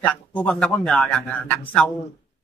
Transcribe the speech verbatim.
rằng cô Vân đâu có ngờ rằng đằng sau